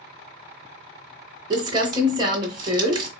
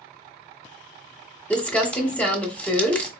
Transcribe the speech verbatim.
Disgusting sound of food.